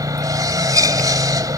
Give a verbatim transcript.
(no speech)